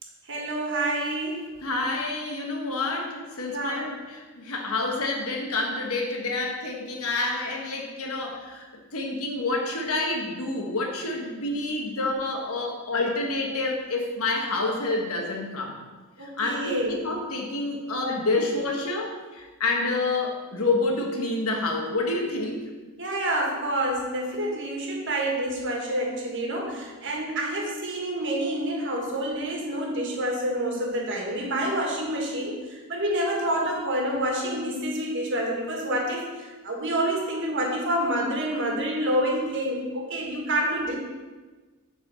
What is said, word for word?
Hello, hi. Hi, you know what? Since my Hi. house help didn't come today, today I'm thinking I'm and like you know thinking what should I do? What should be the uh, alternative if my house help doesn't come? I'm thinking Okay. of taking a dishwasher and a robot to clean the house. What do you think? Yeah, yeah, of course. Definitely. You should buy a dishwasher actually, you know. And I have seen in many Indian household there is no dishwasher most of the time. We buy washing machine, but we never thought of you know washing dishes with dishwasher because what if uh, we always think that what if our mother and mother-in-law will think, okay, you can't do